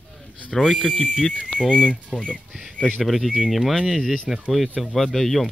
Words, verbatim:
Стройка кипит полным ходом. Также обратите внимание, здесь находится водоем.